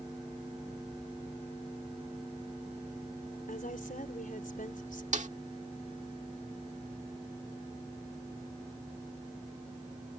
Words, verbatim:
As I said, we had spent some